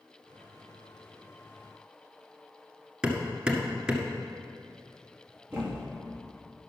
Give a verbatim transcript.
(no speech)